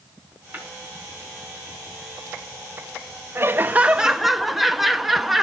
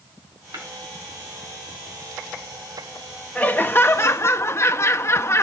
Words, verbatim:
(no speech)